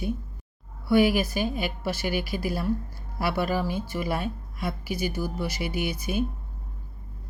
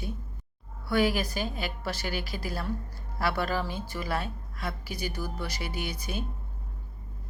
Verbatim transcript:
হয়ে গেছে, এক পাশে রেখে দিলাম। আবারও আমি চুলায় হাফ কেজি দুধ বসিয়ে দিয়েছি।